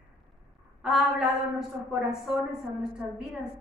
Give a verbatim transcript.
ha hablado a nuestros corazones, a nuestras vidas.